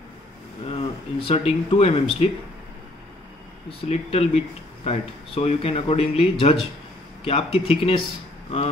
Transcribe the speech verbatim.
uh, inserting two millimeter slip. It's little bit tight, so you can accordingly judge कि आपकी thickness